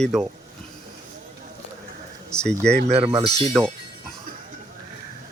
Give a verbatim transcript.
Si Jamer Marcido.